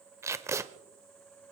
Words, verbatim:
(no speech)